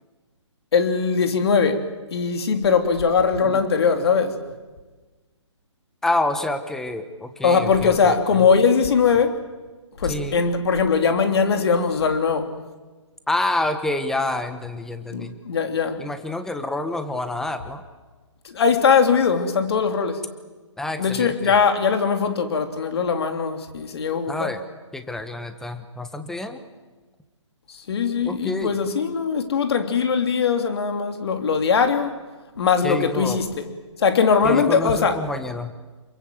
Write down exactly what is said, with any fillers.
El diecinueve. Y sí, pero pues yo agarré el rol anterior, ¿sabes? Ah, o sea que, ok, O sea, ok, porque, o ok. sea, como hoy es diecinueve, pues, Sí. en- por ejemplo, ya mañana sí vamos a usar el nuevo. Ah, ok, ya entendí, ya entendí. Ya, ya. Imagino que el rol nos lo van a dar, ¿no? Ahí está subido, están todos los roles. Ah, De hecho, excelente. ya, ya le tomé foto para tenerlo a la mano si se llega a ocupar. Ay, qué crack, la neta. Bastante bien. Sí, sí, Ok. y pues así, ¿no? Estuvo tranquilo el día, o sea, nada más lo, lo diario, más ¿Qué lo que tú dijo? hiciste. O sea, que ¿Qué dijo normalmente, o nuestro sea, compañero?